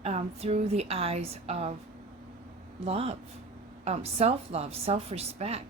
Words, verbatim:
um, through the eyes of love, um, self-love, self-respect.